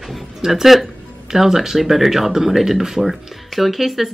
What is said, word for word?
That's it. That was actually a better job than what I did before. So in case this